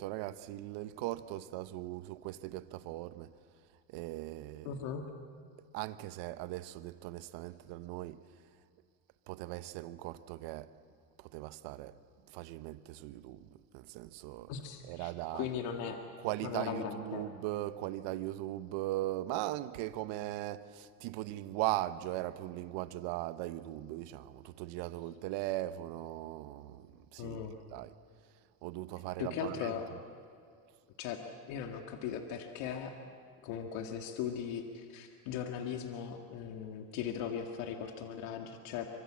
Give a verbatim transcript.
Ragazzi, il, il corto sta su, su queste piattaforme, e Mhm. anche se adesso, detto onestamente tra noi, poteva essere un corto che poteva stare facilmente su YouTube, nel senso era da Quindi non è, non è qualità una grande... YouTube, qualità YouTube, ma anche come tipo di linguaggio, era più un linguaggio da, da YouTube, diciamo, tutto girato col telefono, sì, Mm. dai, ho dovuto fare Più che l'abbonamento. altro, cioè, io non ho capito perché comunque se studi giornalismo, mm, ti ritrovi a fare i cortometraggi, cioè